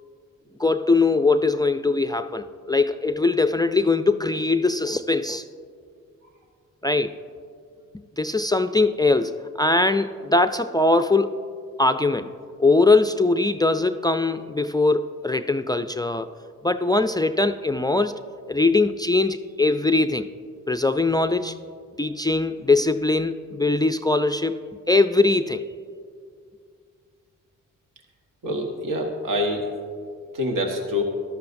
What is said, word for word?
got to know what is going to be happen. Like it will definitely going to create the suspense, right? This is something else, and that's a powerful argument. Oral story doesn't come before written culture, but once written emerged, reading changed everything. Preserving knowledge, teaching discipline, building scholarship, everything. Well, yeah, I think that's true.